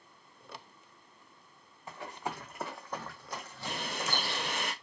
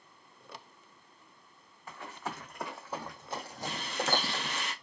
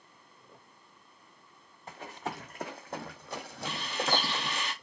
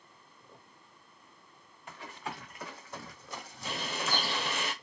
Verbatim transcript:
(no speech)